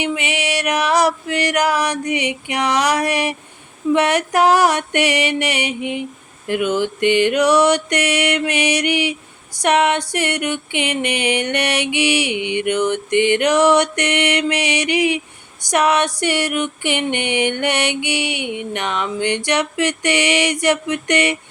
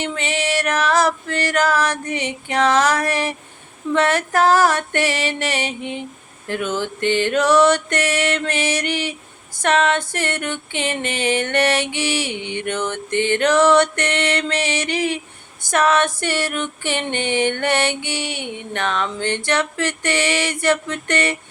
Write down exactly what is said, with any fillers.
मेरा अपराध क्या है बताते नहीं, रोते रोते मेरी सांस रुकने लगी, रोते रोते मेरी सांस रुकने लगी। नाम जपते जपते